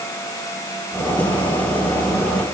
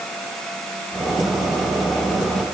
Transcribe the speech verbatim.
(no speech)